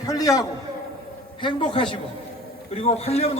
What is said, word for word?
편리하고 행복하시고 그리고 활력